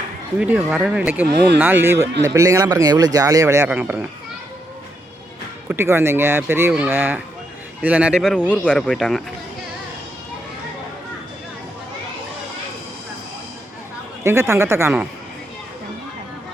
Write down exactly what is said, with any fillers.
Video வரவே இல்லைக்கு மூணு நாள் லீவு. இந்த பிள்ளைங்கள்லாம் பாருங்கள் எவ்வளோ ஜாலியாக விளையாடுறாங்க பாருங்கள். குட்டி குழந்தைங்க, பெரியவங்க, இதில் நிறைய பேர் ஊருக்கு வர போயிட்டாங்க. எங்கே தங்கத்தை காணோம்?